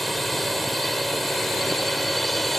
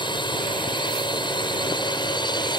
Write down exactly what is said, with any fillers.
(no speech)